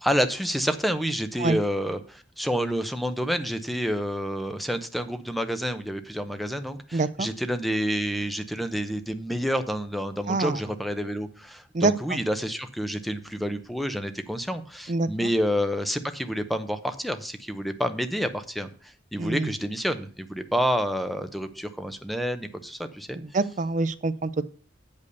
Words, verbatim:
Ah là-dessus, c'est certain, oui, j'étais, Ouais. heu, sur le sur mon domaine, j'étais, heu, c'est un c'était un groupe de magasins où il y avait plusieurs magasins donc, D'accord. j'étais l'un des j'étais l'un des des des meilleurs dans dans dans mon job, je Ah! réparais des vélos. Donc oui, D'accord. là, c'est sûr que j'étais une plus-value pour eux, j'en étais conscient. D'accord. Mais, heu, c'est pas qu'ils voulaient pas me voir partir, c'est qu'ils voulaient pas m'aider à partir. Ils voulaient que Mmh. je démissionne. Ils voulaient pas, heu, de rupture conventionnelle ni quoi que ce soit, tu sais? D'accord, oui, je comprends tot